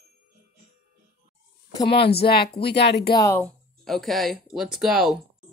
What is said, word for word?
Come on, Zach, we gotta go. Okay, let's go.